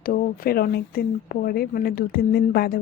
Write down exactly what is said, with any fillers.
তো ফের অনেক দিন পরে মানে দু তিন দিন বাদে